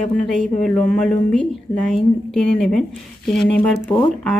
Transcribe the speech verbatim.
আপনারা এইভাবে লম্বা লম্বি লাইন টেনে নেবেন। টেনে নেবার পর আর